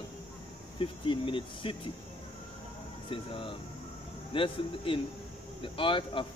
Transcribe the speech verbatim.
fifteen minute city. It says, um, Nelson in The Art of